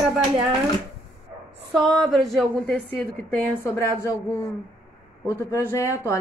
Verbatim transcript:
Trabalhar sobra de algum tecido que tenha sobrado de algum outro projeto, olha.